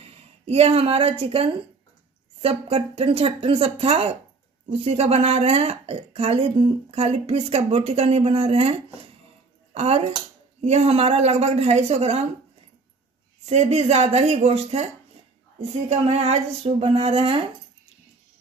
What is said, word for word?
यह हमारा चिकन सब कट्टन छट्टन सब था, उसी का बना रहे हैं, खाली खाली पीस का बोटी का नहीं बना रहे हैं। और यह हमारा लगभग ढाई सौ ग्राम से भी ज़्यादा ही गोश्त है, इसी का मैं आज सूप बना रहे हैं।